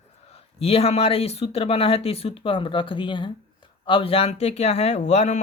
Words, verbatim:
ये हमारा ये सूत्र बना है तो इस सूत्र पर हम रख दिए हैं। अब जानते क्या है, वन